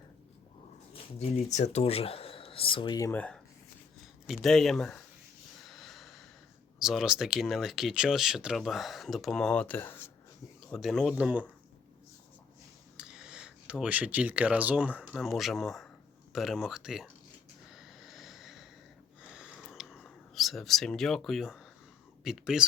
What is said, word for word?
Діліться теж своїми ідеями. Зараз такий нелегкий час, що треба допомагати один одному. Тому що тільки разом ми можемо перемогти. Все, всім дякую. Підписуйтесь.